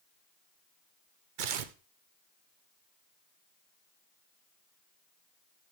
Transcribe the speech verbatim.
(no speech)